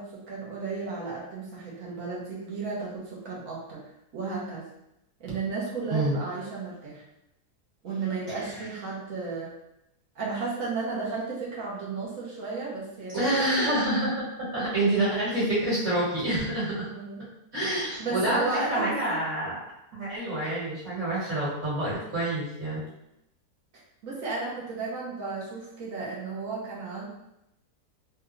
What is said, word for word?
سكان قليل على قد مساحتها، البلد دي كبيرة تاخد سكان أكتر، وهكذا. إن الناس كلها مم. تبقى عايشة مرتاحة، وإن ما يبقاش في حد. أنا حاسة إن أنا دخلت فكرة عبد الناصر شوية، بس يعني انتي دخلتي فكرة اشتراكي مم. بس وده على هو فكرة أنا حاجة بصي حلوة، يعني مش حاجة وحشة لو اتطبقت كويس يعني. بصي أنا كنت دايما بشوف كده إن هو كان